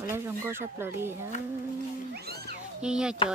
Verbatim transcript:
lấy rong cô sắp lờ đi nữa nhưng giờ trời